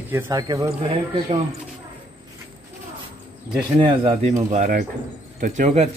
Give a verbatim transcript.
देखिए साकिब और ज़ुहैर के काम। जश्न आज़ादी मुबारक। तो चौका